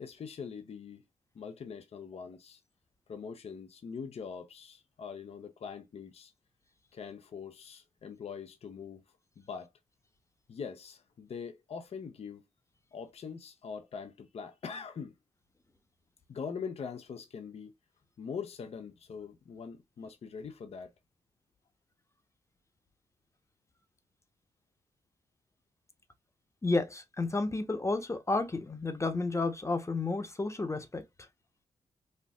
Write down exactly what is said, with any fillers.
especially the multinational ones. Promotions, new jobs, or you know the client needs can force employees to move, but yes, they often give options or time to plan. Government transfers can be more sudden, so one must be ready for that. Yes, and some people also argue that government jobs offer more social respect.